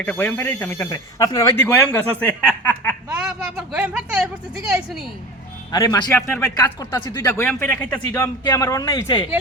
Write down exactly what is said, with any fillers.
একটা গোয়াম ফেরে দিতাম ইতানরে আপনার ভাই দি গোয়াম গাছ আছে বাবা আবার গোয়াম ফাটা পড়তে জিগাই শুনি আরে মাসি আপনার ভাই কাজ করতেছি দুইটা গোয়াম ফেরে খাইতাছি কি আমার অন্যায় হইছে